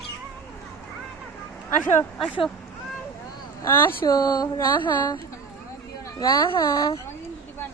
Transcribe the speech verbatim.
আসো আসো আসো রাহা রাহা